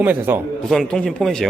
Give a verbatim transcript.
포맷에서 무선 통신 포맷이요.